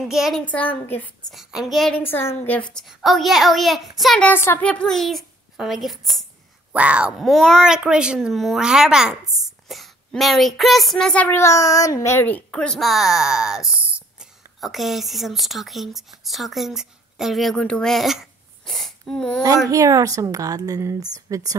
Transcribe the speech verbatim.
I'm getting some gifts. I'm getting some gifts. Oh yeah, oh yeah. Santa, stop here please for my gifts. Wow, more decorations, more hairbands. Merry Christmas, everyone. Merry Christmas. Okay, I see some stockings. Stockings that we are going to wear. More. And here are some garlands with some